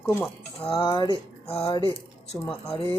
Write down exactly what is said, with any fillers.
Kuma ade ade cuma ade.